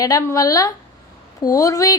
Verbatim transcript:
చేయడం వల్ల పూర్వీ